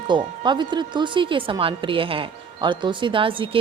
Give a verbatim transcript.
को पवित्र तुलसी के समान प्रिय है और तुलसीदास जी के